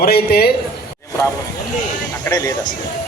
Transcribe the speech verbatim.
ఎవరైతే ప్రాబ్లం అక్కడే లేదు అసలు.